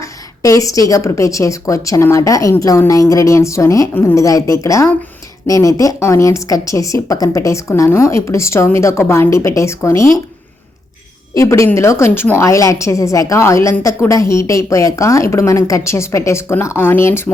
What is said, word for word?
టేస్టీగా ప్రిపేర్ చేసుకోవచ్చు అన్నమాట ఇంట్లో ఉన్న ఇంగ్రీడియంట్స్తోనే. ముందుగా అయితే ఇక్కడ నేనైతే ఆనియన్స్ కట్ చేసి పక్కన పెట్టేసుకున్నాను. ఇప్పుడు స్టవ్ మీద ఒక బాండీ పెట్టేసుకొని ఇప్పుడు ఇందులో కొంచెం ఆయిల్ యాడ్ చేసేసాక ఆయిల్ అంతా కూడా హీట్ అయిపోయాక ఇప్పుడు మనం కట్ చేసి పెట్టేసుకున్న ఆనియన్స్